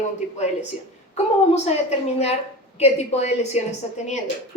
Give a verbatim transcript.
ningún tipo de lesión. ¿Cómo vamos a determinar qué tipo de lesión está teniendo?